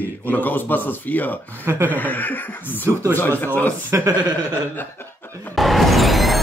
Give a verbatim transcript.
Oder Ghostbusters vier. Sucht euch was aus.